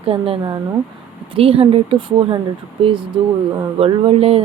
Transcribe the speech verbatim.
ಯಾಕಂದರೆ ನಾನು three hundred to four hundred ರುಪೀಸ್ದು ಒಳ್ಳೊಳ್ಳೆ